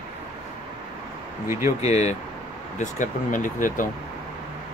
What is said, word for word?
Video के description में लिख देता हूँ।